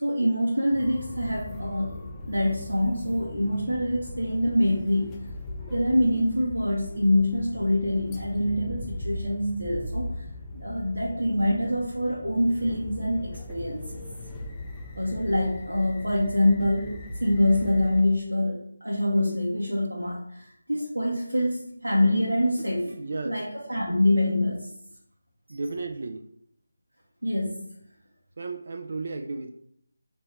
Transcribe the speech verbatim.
So emotional lyrics have uh, that song. So emotional lyrics stay in the memory. There are meaningful words, emotional storytelling, and relatable situations there. So uh, that remind us of our own feelings and experiences. Also, like uh, for example, singers Lata Mangeshkar, Asha Bhosle, Kishore Kumar. This voice feels familiar and safe, Yes, like a family members. definitely. Yes. So I'm, I'm truly agree with